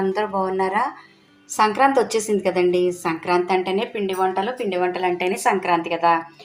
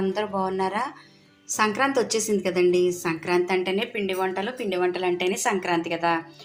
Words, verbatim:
అందరూ బాగున్నారా? సంక్రాంతి వచ్చేసింది కదండి. సంక్రాంతి అంటేనే పిండి వంటలు, పిండి వంటలు అంటేనే సంక్రాంతి కదా.